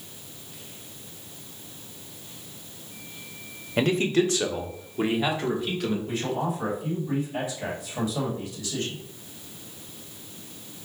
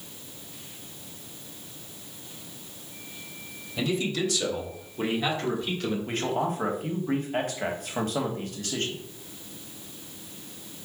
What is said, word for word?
And if he did so, would he have to repeat them? We shall offer a few brief extracts from some of these decisions.